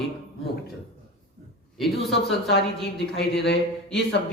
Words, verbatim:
मुक्त। ये जो सब संसारी जीव दिखाई दे रहे, ये सब